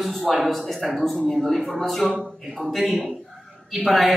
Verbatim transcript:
Los usuarios están consumiendo la información, el contenido, y para